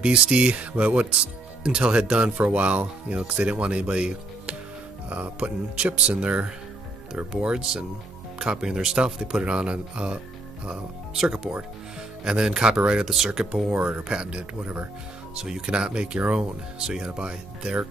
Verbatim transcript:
beastie, but what Intel had done for a while, you know, because they didn't want anybody uh, putting chips in their their boards and copying their stuff, they put it on a, a, a circuit board, and then copyrighted the circuit board or patented whatever. So you cannot make your own. So you had to buy their